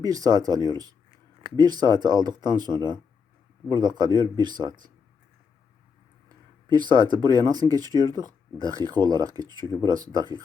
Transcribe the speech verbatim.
bir saat alıyoruz. bir saati aldıktan sonra burada kalıyor bir saat. bir saati buraya nasıl geçiriyorduk? Dakika olarak geçiyor. Çünkü burası dakika.